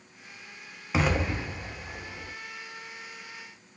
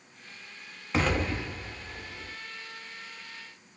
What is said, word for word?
(no speech)